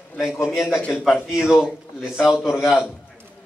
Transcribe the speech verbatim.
la encomienda que el partido les ha otorgado.